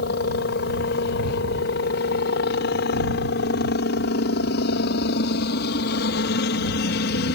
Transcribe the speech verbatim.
(no speech)